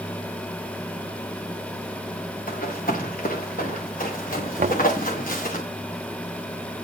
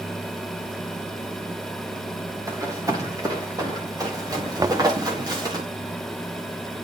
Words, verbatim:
(no speech)